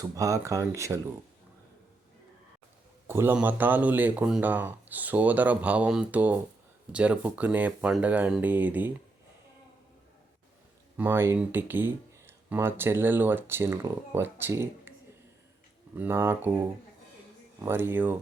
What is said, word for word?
శుభాకాంక్షలు. కుల మతాలు లేకుండా సోదర భావంతో జరుపుకునే పండుగ అండి ఇది. మా ఇంటికి మా చెల్లెలు వచ్చిండ్రు. వచ్చి నాకు మరియు